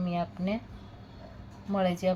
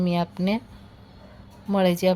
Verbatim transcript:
मी આપને મળે છે